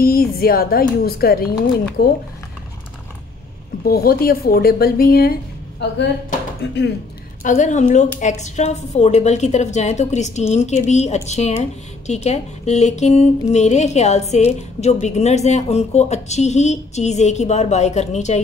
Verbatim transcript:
ज़्यादा यूज़ कर रही हूँ इनको। बहुत ही अफोर्डेबल भी हैं। अगर अगर हम लोग एक्स्ट्रा अफोर्डेबल की तरफ जाएं तो क्रिस्टीन के भी अच्छे हैं, ठीक है, लेकिन मेरे ख्याल से जो बिगनर्स हैं उनको अच्छी ही चीज़ एक ही बार बाय करनी चाहिए।